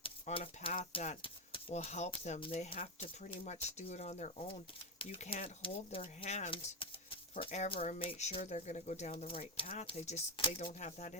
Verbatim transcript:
on a path that will help them. They have to pretty much do it on their own. You can't hold their hand forever and make sure they're going to go down the right path. They just, they don't have that